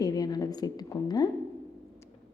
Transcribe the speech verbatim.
தேவையான அளவு சேர்த்துக்கோங்க.